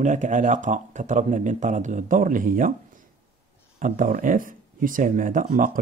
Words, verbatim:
هناك علاقة كتربط ما بين التردد والدور اللي هي الدور F يساوي ماذا؟ ما